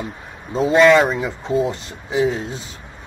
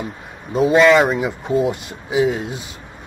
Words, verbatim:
The wiring, of course, is